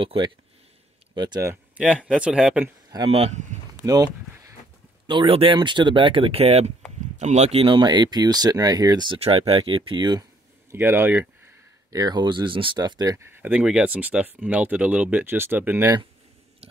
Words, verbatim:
real quick. But uh, yeah, that's what happened. I'm uh, no, no real damage to the back of the cab. I'm lucky, you know, my A P U is sitting right here. This is a tri-pack A P U. You got all your air hoses and stuff there. I think we got some stuff melted a little bit just up in there.